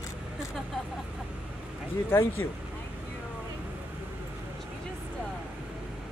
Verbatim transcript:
Thank you. Thank you.